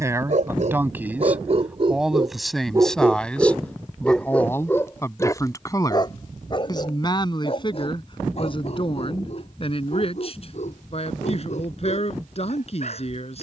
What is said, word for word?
pair of donkeys, all of the same size, but all of different color. His manly figure was adorned and enriched by a beautiful pair of donkey's ears.